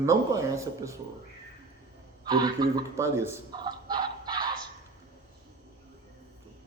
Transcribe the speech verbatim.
não conhece a pessoa, por incrível que pareça.